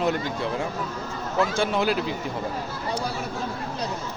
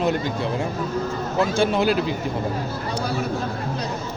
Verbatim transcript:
হলে বিক্রি হবে না, পঞ্চান্ন হলে এটা বিক্রি হবে না।